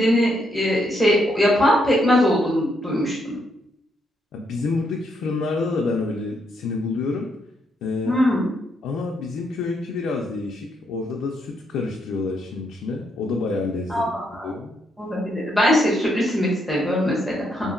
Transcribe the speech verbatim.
Seni, eee, şey yapan pekmez olduğunu duymuştum. Ya, bizim buradaki fırınlarda da ben öylesini buluyorum. Eee, Hımm. ama bizim köyünki biraz değişik. Orada da süt karıştırıyorlar işin içine. O da bayağı A! lezzetli oluyor. Olabilir. Ben şey sütlü simit seviyorum mesela.